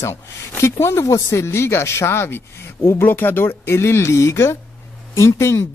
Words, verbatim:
Que quando você liga a chave, o bloqueador ele liga, entendendo